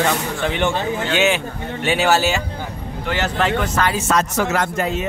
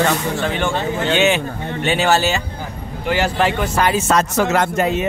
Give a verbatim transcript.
हम सभी लोग ये लेने वाले हैं। तो यस भाई को साढ़े सात सौ ग्राम चाहिए।